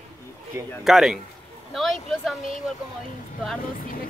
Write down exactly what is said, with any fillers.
¿Quién? Karen. No, incluso a mí, igual como dijo Eduardo, sí me